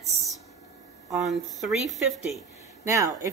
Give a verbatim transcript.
on three fifty. Now, if